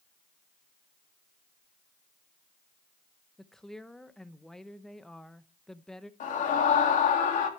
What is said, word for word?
The clearer and whiter they are, the better.